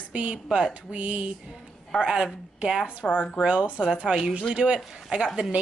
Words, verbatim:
crispy, but we are out of gas for our grill, so that's how I usually do it. I got the